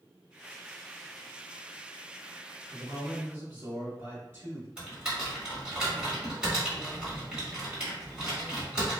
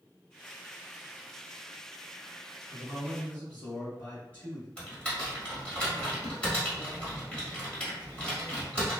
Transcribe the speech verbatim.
The moment is absorbed by the tube.